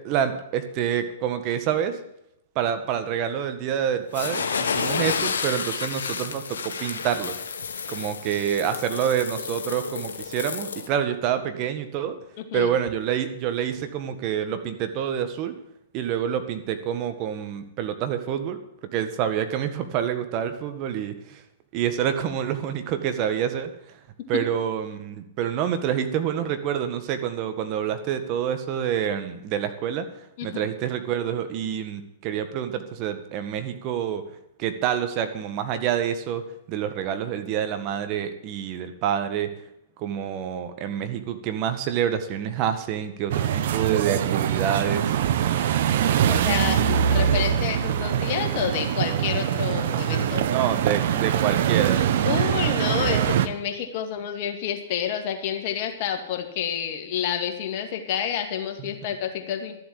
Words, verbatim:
La, este, como que esa vez, para, para el regalo del Día del Padre, hicimos eso, pero entonces nosotros nos tocó pintarlo. Como que hacerlo de nosotros como quisiéramos. Y claro, yo estaba pequeño y todo, uh-huh. pero bueno, yo le, yo le hice como que lo pinté todo de azul y luego lo pinté como con pelotas de fútbol, porque sabía que a mi papá le gustaba el fútbol y, y eso era como lo único que sabía hacer. Pero, pero no, me trajiste buenos recuerdos, no sé, cuando, cuando hablaste de todo eso de, de la escuela, uh-huh. me trajiste recuerdos y quería preguntarte, o sea, en México... ¿Qué tal? O sea, como más allá de eso, de los regalos del Día de la Madre y del Padre, como en México, ¿qué más celebraciones hacen? ¿Qué otro tipo de, de actividades? O sea, ¿referente a esos dos días o de cualquier otro evento? No, de, de cualquiera. Uy, no, es que en México somos bien fiesteros, aquí en serio hasta porque la vecina se cae, hacemos fiesta casi casi.